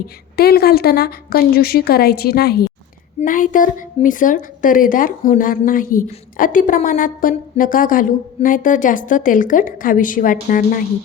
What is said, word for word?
तेल घालताना कंजूसी करायची नाही, नाहीतर मिसळ तर्रेदार होणार नाही. अति प्रमाणात पण नका घालू, नाहीतर जास्त तेलकट खावीशी वाटणार नाही.